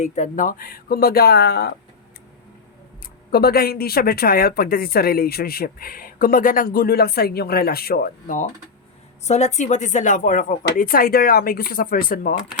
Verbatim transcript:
no? Kumbaga, kumbaga hindi siya betrayal pagdating sa relationship. Kumbaga nang gulo lang sa inyong relasyon, no? So let's see what is the love oracle card. It's either uh, may gusto sa person mo,